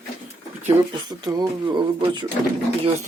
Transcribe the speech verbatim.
Хотів випустити голову, але бачу, ясно.